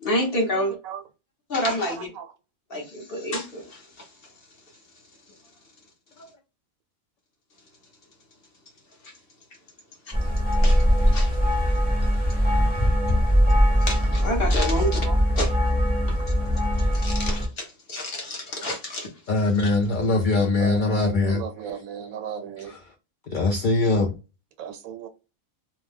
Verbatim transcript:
I ain't think I was. I thought I'm like, like it, but it's good. I got that wrong. All right, man. I love y'all, man. I'm out here. Y'all stay up.